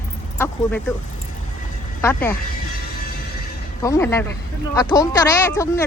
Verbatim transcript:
เอาขูดไปตุปัดแต่ทงเห็นแล้วเอาทงเจ้าเด้ทงเงิน